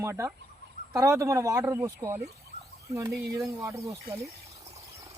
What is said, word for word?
అన్నమాట. తర్వాత మనం వాటర్ పోసుకోవాలి. ఇవ్వండి ఈ విధంగా వాటర్ పోసుకోవాలి.